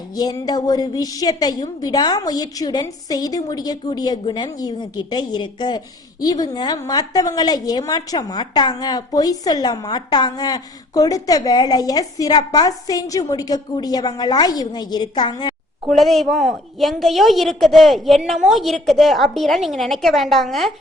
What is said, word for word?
எந்த ஒரு விஷயத்தையும் விடாமுயற்சியுடன் செய்து முடியக்கூடிய குணம் இவங்க கிட்ட இருக்கு. இவங்க மற்றவங்களை ஏமாற்ற மாட்டாங்க, பொய் சொல்ல மாட்டாங்க, கொடுத்த வேலைய சிறப்பா செஞ்சு முடிக்கக்கூடியவங்களா இவங்க இருக்காங்க. குலதெய்வம் எங்கேயோ இருக்குது, என்னமோ இருக்குது அப்படிலாம் நீங்க நினைக்க வேண்டாங்க.